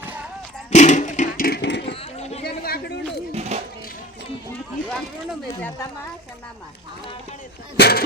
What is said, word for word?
వాకడుండు మీరు పెద్దమ్మా చిన్నమ్మా